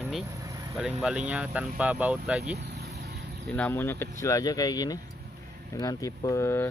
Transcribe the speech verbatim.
Ini baling-balingnya tanpa baut lagi, dinamonya kecil aja kayak gini dengan tipe